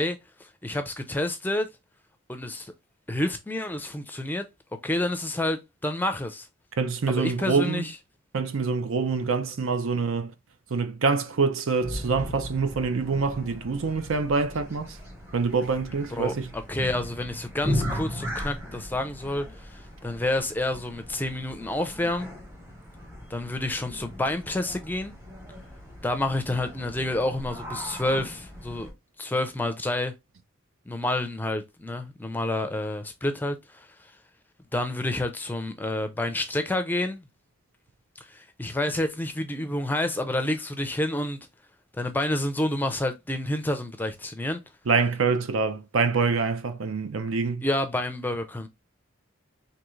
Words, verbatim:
hey, ich habe es getestet und es hilft mir und es funktioniert, okay, dann ist es halt, dann mach es. Könntest du mir Aber so ich im Groben, persönlich, könntest du mir so im Groben und Ganzen mal so eine, so eine ganz kurze Zusammenfassung nur von den Übungen machen, die du so ungefähr im Beintag machst? Wenn du überhaupt Bein trainierst, Bro, weiß ich. Okay, also wenn ich so ganz kurz und knackig das sagen soll, dann wäre es eher so mit zehn Minuten aufwärmen. Dann würde ich schon zur Beinpresse gehen. Da mache ich dann halt in der Regel auch immer so bis zwölf, so zwölf mal drei normalen halt, ne, normaler äh, Split halt. Dann würde ich halt zum äh, Beinstrecker gehen. Ich weiß jetzt nicht, wie die Übung heißt, aber da legst du dich hin und deine Beine sind so, du machst halt den hinteren Bereich trainieren. Line Curls oder Beinbeuge einfach in, im Liegen. Ja, Beinbeuge können.